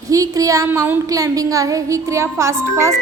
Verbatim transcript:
ही क्रिया mount climbing आहे. ही क्रिया फास्ट फास्ट